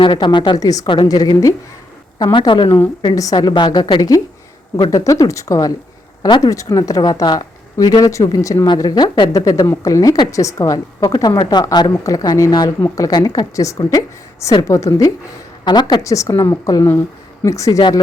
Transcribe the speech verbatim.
టమాటాలు తీసుకోవడం జరిగింది. టమాటాలను రెండుసార్లు బాగా కడిగి గుడ్డతో తుడుచుకోవాలి. అలా తుడుచుకున్న తర్వాత వీడియోలో చూపించిన మాదిరిగా పెద్ద పెద్ద ముక్కల్ని కట్ చేసుకోవాలి. ఒక టమాటా ఆరు ముక్కలు కానీ నాలుగు ముక్కలు కానీ కట్ చేసుకుంటే సరిపోతుంది. అలా కట్ చేసుకున్న ముక్కలను మిక్సీ జార్లో